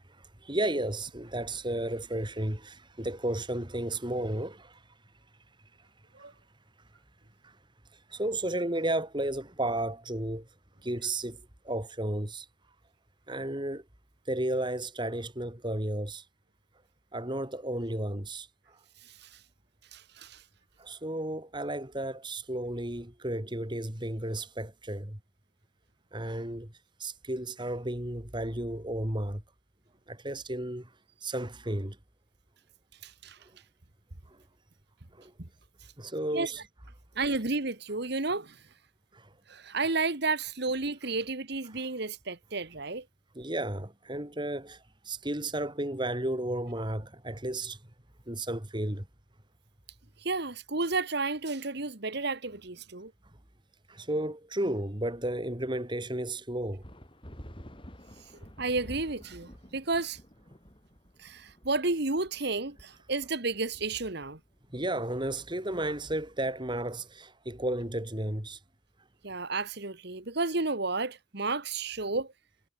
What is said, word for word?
Yeah, yes, that's uh, refreshing. The question things more. So social media plays a part to kids' if options, and they realize traditional careers are not the only ones. So I like that slowly creativity is being respected and skills are being valued or marked, at least in some field. So Yes, I agree with you. You know, I like that slowly creativity is being respected, right? yeah, and uh, skills are being valued or marked, at least in some field. Yeah, schools are trying to introduce better activities too. So true, but the implementation is slow. I agree with you. Because what do you think is the biggest issue now? Yeah, honestly, the mindset that marks equal intelligence. Yeah, absolutely. Because you know what? Marks show